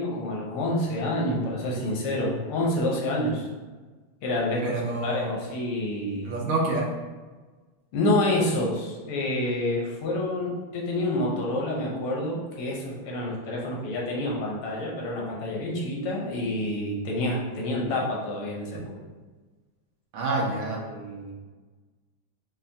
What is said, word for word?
Tengo como a los once años, para ser sincero, once doce años. Eran de estos celulares Pero así. los Nokia, No esos. Eh, fueron. Yo tenía un Motorola, me acuerdo, que esos eran los teléfonos que ya tenían pantalla, pero era una pantalla bien chiquita y tenía, tenían tapa todavía en esa época. ah, ya. Y